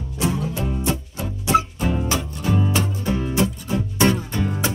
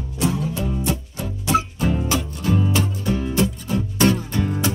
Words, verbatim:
(no speech)